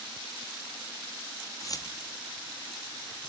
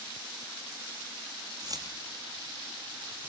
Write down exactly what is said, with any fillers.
(no speech)